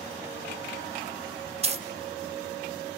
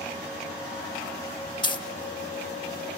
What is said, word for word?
(no speech)